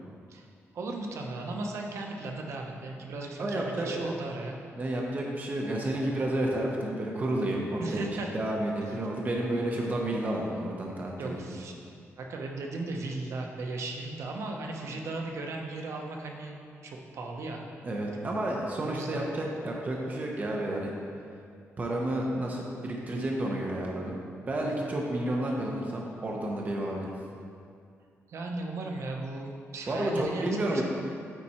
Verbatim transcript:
Olur muhtemelen ama sen kendi planına devam et. Benimki birazcık Ama fikirliydi. yapacak Şu anda araya. ya yapacak bir şey yok. Yani seninki biraz evet harbiden böyle kurulayım. Okey şimdi devam edelim oldu. Benim böyle şuradan villa alalım. Oradan tatil Yok. yapayım işte. Kanka benim dediğim de villa ve yaşayayım da ama hani Fuji Dağı'nı gören bir yeri almak hani çok pahalı ya. Evet ama sonuçta yapacak yapacak bir şey yok ya yani. Paramı nasıl biriktireceğim de ona göre ayarladım. Belki çok milyonlar kazanırsam oradan da bir ev alırım. Yani umarım ya bu Bu arada çok hayallerin bilmiyorum. gerçekleşir.